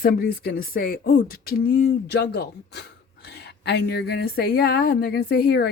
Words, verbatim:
somebody's going to say, oh, can you juggle? And you're going to say, yeah. And they're going to say, here, I